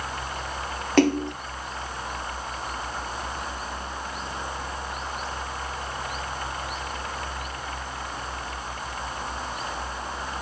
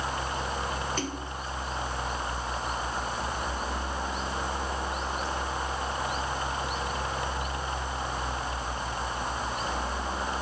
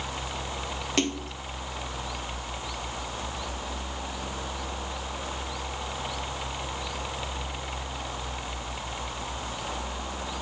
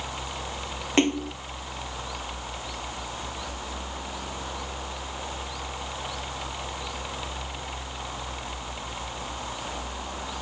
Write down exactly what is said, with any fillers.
(no speech)